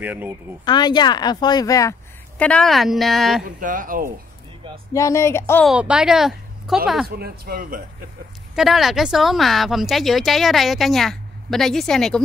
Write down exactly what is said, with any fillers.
Notruf. À dạ, Feuerwehr. Cái đó là dạ này, oh, Bider, khúc à. Cái đó là cái số mà phòng cháy chữa cháy ở đây cả nhà. Bên đây chiếc xe này cũng